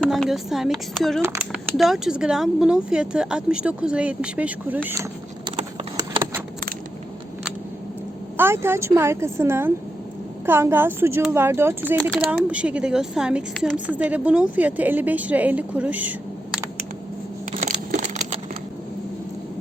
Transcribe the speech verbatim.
yakından göstermek istiyorum. dört yüz gram. Bunun fiyatı altmış dokuz lira yetmiş beş kuruş. Aytaç markasının kangal sucuğu var. dört yüz elli gram. Bu şekilde göstermek istiyorum sizlere. Bunun fiyatı elli beş lira elli kuruş.